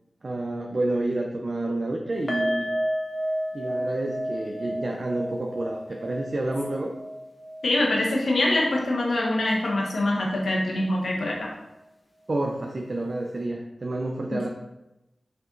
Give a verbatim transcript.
Ah, bueno, ir a tomar una ducha y, y la verdad es que ya ando un poco apurado. ¿Te parece si hablamos luego? Sí, me parece genial. Después te mando alguna información más acerca del turismo que hay por acá. Porfa, sí, te lo agradecería. Te mando un fuerte abrazo.